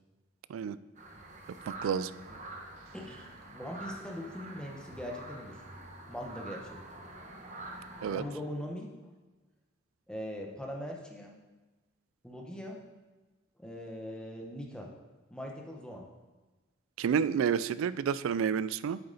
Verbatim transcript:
Aynen. Yapmak lazım. One Piece'ten bu film mevzusu gerçekten olur. Manga gerçek. Evet. Gamu Nomi, e, Paramercia, Logia, e, Nika, Mythical Zoan. Kimin meyvesiydi? Bir daha söyle meyvenin ismini.